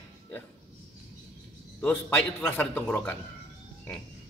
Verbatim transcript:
Ya. Terus pahit itu rasa di tenggorokan. Hmm.